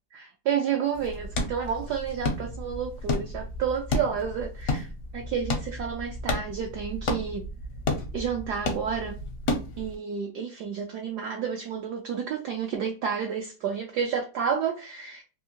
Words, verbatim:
Eu digo mesmo. Então vamos planejar a próxima loucura. Já tô ansiosa. Aqui a gente se fala mais tarde. Eu tenho que jantar agora. E, enfim, já tô animada. Eu vou te mandando tudo que eu tenho aqui da Itália, da Espanha, porque eu já tava